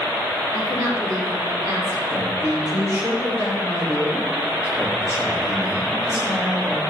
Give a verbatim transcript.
I could not believe what you asked for. Be too sure of that, my lord, spoke the side.